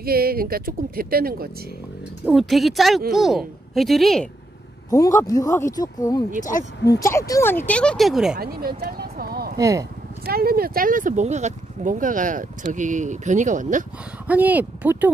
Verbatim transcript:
이게 그러니까 조금 됐다는 거지. 어, 되게 짧고 응, 응. 애들이 뭔가 묘하게 조금 짤, 음, 짤뚱하니 떼글떼글해. 아니면 잘라서 네. 자르면 잘라서 뭔가가 뭔가가 저기 변이가 왔나? 아니 보통